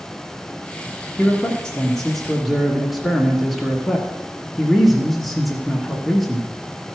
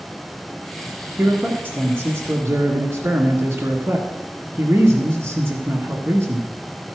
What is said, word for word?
He reflects then, since to observe and experiment is to reflect. He reasons, since it cannot help reasoning.